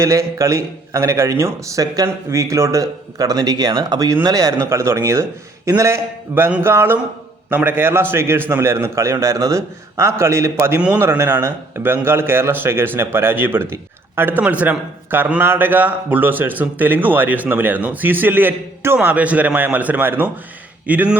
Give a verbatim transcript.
ിലെ കളി അങ്ങനെ കഴിഞ്ഞു. സെക്കൻഡ് വീക്കിലോട്ട് കടന്നിരിക്കുകയാണ്. അപ്പോൾ ഇന്നലെ ആയിരുന്നു കളി തുടങ്ങിയത്. ഇന്നലെ ബംഗാളും നമ്മുടെ കേരള സ്ട്രൈക്കേഴ്സും തമ്മിലായിരുന്നു കളി ഉണ്ടായിരുന്നത്. ആ കളിയിൽ പതിമൂന്ന് റണ്ണിനാണ് ബംഗാൾ കേരള സ്ട്രൈക്കേഴ്സിനെ പരാജയപ്പെടുത്തി. അടുത്ത മത്സരം കർണാടക ബുൾഡോസേഴ്സും തെലുങ്ക് വാരിയേഴ്സും തമ്മിലായിരുന്നു. സി സി എല്ലിൽ ഏറ്റവും ആവേശകരമായ മത്സരമായിരുന്നു. ഇരുന്നൂറ്